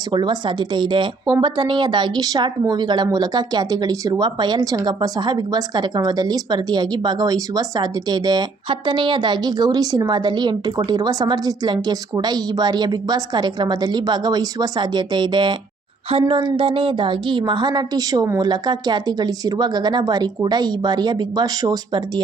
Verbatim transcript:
ಗಳಿಸಿಕೊಳ್ಳುವ ಸಾಧ್ಯತೆ ಇದೆ. ಒಂಬತ್ತನೆಯದಾಗಿ ಶಾರ್ಟ್ ಮೂವಿಗಳ ಮೂಲಕ ಖ್ಯಾತಿ ಗಳಿಸಿರುವ ಪಯಲ್ ಚಂಗಪ್ಪ ಸಹ ಬಿಗ್ ಬಾಸ್ ಕಾರ್ಯಕ್ರಮದಲ್ಲಿ ಸ್ಪರ್ಧಿಯಾಗಿ ಭಾಗವಹಿಸುವ ಸಾಧ್ಯತೆ ಇದೆ. ಹತ್ತನೆಯದಾಗಿ ಗೌರಿ ಸಿನಿಮಾದಲ್ಲಿ ಎಂಟ್ರಿ ಕೊಟ್ಟಿರುವ ಸಮರ್ಜಿತ್ ಲಂಕೇಶ್ ಕೂಡ ಈ ಬಾರಿಯ ಬಿಗ್ ಬಾಸ್ ಕಾರ್ಯಕ್ರಮದಲ್ಲಿ ಭಾಗವಹಿಸುವ ಸಾಧ್ಯತೆ ಇದೆ. ಹನ್ನೊಂದನೆಯದಾಗಿ ಮಹಾನಟಿ ಶೋ ಮೂಲಕ ಖ್ಯಾತಿ ಗಳಿಸಿರುವ ಗಗನ ಬಾರಿ ಕೂಡ ಈ ಬಾರಿಯ ಬಿಗ್ ಬಾಸ್ ಶೋ ಸ್ಪರ್ಧಿಯಾಗಿ